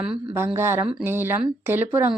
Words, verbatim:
బంగారం, నీలం, తెలుపు రంగు